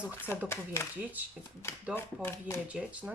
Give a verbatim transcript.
chcę dopowiedzieć, dopowiedzieć, no